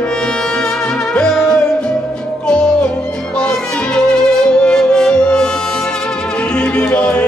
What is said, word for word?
Ven con pasión, mi vida.